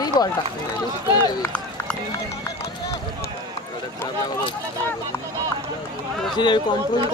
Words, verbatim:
এই বলটা কন্ট্রোল